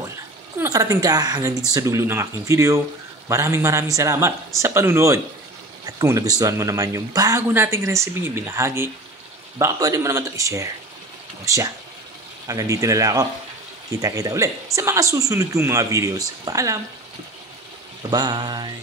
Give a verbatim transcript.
Kung nakarating ka hanggang dito sa dulo ng aking video, maraming maraming salamat sa panunood. At kung nagustuhan mo naman yung bago nating recipe yung binahagi, baka pwede mo naman ito i-share. O siya, hanggang dito na lang ako. Kita-kita ulit sa mga susunod kong mga videos. Paalam! Bye-bye!